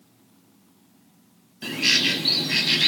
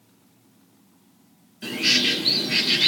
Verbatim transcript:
(no speech)